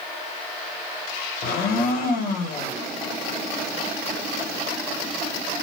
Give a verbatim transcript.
(no speech)